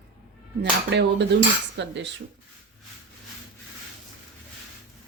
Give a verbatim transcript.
ને આપણે એવું બધું મિક્સ કરી દઈશું.